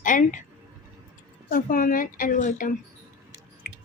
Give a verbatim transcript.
and performance algorithm.